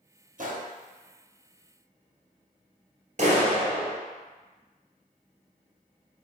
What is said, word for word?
(no speech)